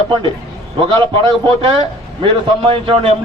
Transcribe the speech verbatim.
చెప్పండి. ఒకవేళ పడకపోతే మీరు సంబంధించిన